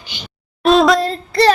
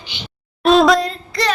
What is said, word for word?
Burger